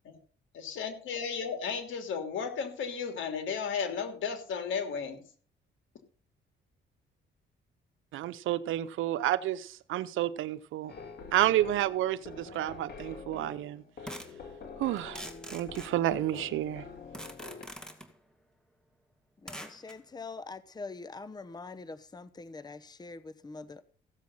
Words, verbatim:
Chantel, your angels are working for you, honey. They don't have no dust on their wings. I'm so thankful. I just, I'm so thankful. I don't even have words to describe how thankful I am. Whew. Thank you for letting me share. Now, Chantel, I tell you, I'm reminded of something that I shared with Mother